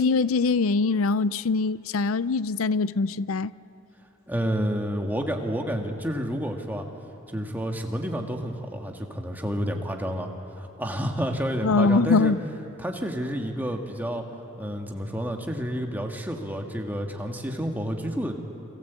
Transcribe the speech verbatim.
因为这些原因，然后去那想要一直在那个城市待？呃，我感我感觉就是如果说啊，就是说什么地方都很好的话，就可能稍微有点夸张了啊，稍微有点夸张。但是嗯，它确实是一个比较，嗯，怎么说呢？确实是一个比较适合这个长期生活和居住的